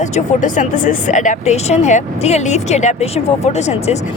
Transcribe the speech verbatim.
जो photosynthesis adaptation है, ठीक है, लीफ की एडेप्टेशन फॉर फोटोसिंथेसिस,